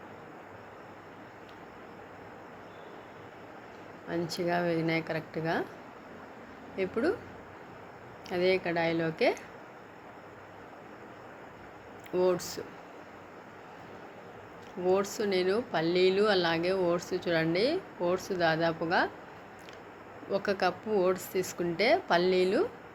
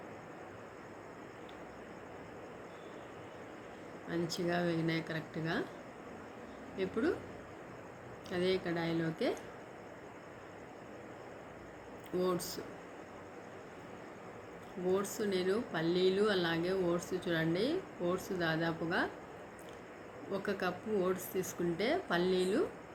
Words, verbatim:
మంచిగా వేగినాయి కరెక్ట్గా. ఇప్పుడు అదే కడాయిలోకి ఓట్స్ ఓట్స్ నేను పల్లీలు అలాగే ఓట్స్ చూడండి, ఓట్స్ దాదాపుగా ఒక కప్పు ఓట్స్ తీసుకుంటే పల్లీలు